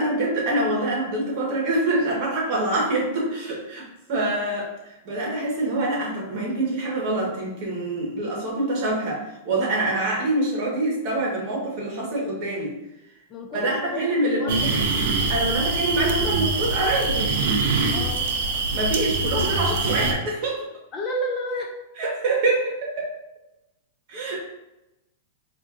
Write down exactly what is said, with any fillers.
أنا بجد أنا والله أنا فضلت فترة كده مش عارفة أضحك والّا أعيط فبدأت أحس اللي هو لأ، طب ما يمكن في حاجة غلط، يمكن الأصوات متشابهة، والله أنا أنا عقلي مش راضي يستوعب الموقف اللي حاصل قدّامي، من كتر بدأت الخوف أكلم اللي برضه أنا بدأت أكلم بقى اللي هُم المفروض قرايبي، آه. ما فيش كلّهم طلعوا شخص واحد. الله، الله، الله!